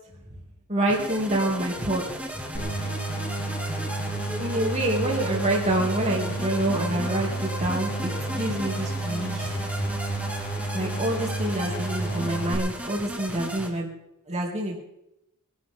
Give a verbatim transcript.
writing down my thoughts. In a way, when I write down, when I journal and I write it down, it gives me this relief. Like all these things that's been in my mind, all these things that have been in my, that's been a